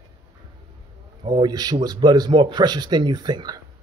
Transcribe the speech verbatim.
Oh, Yeshua's blood is more precious than you think.